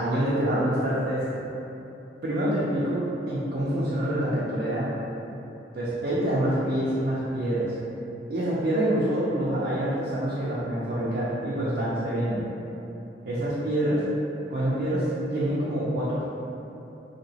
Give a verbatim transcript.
A nivel literal me gusta harto ese. Primero te explico en cómo funciona lo de la lectura de agua. Entonces, él te da unas piezas, unas piedras. Y esas piedras incluso los, hay artesanos que las pueden fabricar y pues están, se venden. Esas piedras, con esas piedras tienen como cuatro